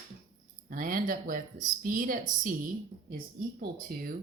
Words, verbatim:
And I end up with the speed at c is equal to